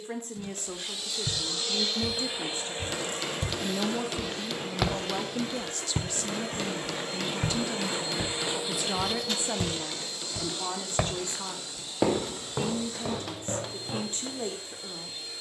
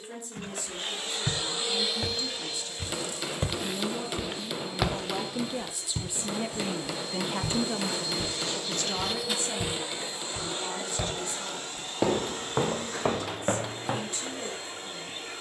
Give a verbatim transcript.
difference in your social position makes no difference to her. And no more pretty or more welcome guests were seen at Raymond than Captain Dumbledore, his daughter and son-in-law, and honest Joyce Hart. Only hundreds came too late for Amy,